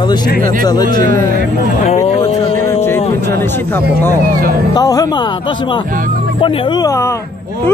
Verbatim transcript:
都是现在了钱哦，这这边穿的是他不好，到后嘛，到什么？半年二啊。